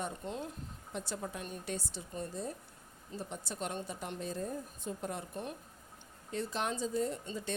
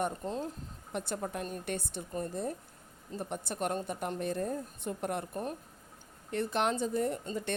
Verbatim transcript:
இருக்கும். பச்சை பட்டாணி டேஸ்ட் இருக்கும். இது இந்த பச்சை குரங்கு தட்டாம்பயிறு சூப்பராக இருக்கும். இது காஞ்சது இந்த டே